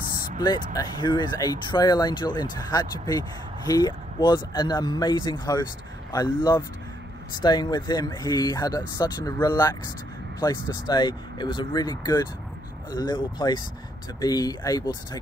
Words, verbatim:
split, uh, who is a trail angel in Tehachapi. He was an amazing host. I loved staying with him. He had a, such a relaxed place to stay. It was a really good little place to be able to take